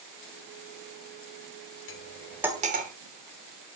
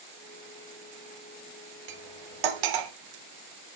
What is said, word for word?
(no speech)